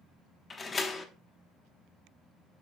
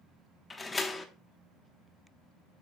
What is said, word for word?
(no speech)